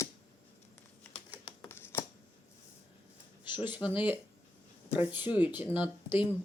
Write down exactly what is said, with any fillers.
Щось вони працюють над тим,